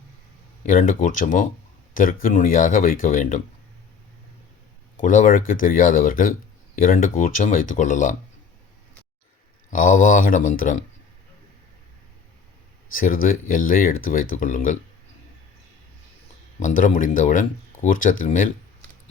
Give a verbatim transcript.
இரண்டு கூர்ச்சமோ தெற்கு நுனியாக வைக்க வேண்டும். குலவழக்கு தெரியாதவர்கள் இரண்டு கூர்ச்சம் வைத்து கொள்ளலாம். ஆவாகன மந்திரம். சிறிது எல்லை எடுத்து வைத்து கொள்ளுங்கள். மந்திரம் முடிந்தவுடன் கூர்ச்சத்தின் மேல்